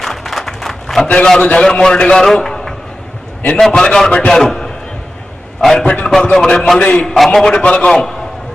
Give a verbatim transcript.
అంతేకాదు జగన్మోహన్ రెడ్డి గారు ఎన్నో పథకాలు పెట్టారు. ఆయన పెట్టిన పథకం రేపు మళ్ళీ అమ్మఒడి పథకం